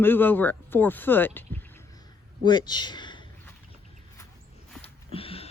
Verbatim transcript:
move over four foot, which